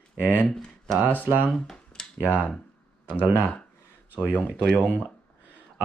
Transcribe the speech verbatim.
And taas lang. Yan. Tanggal na. So yung ito yung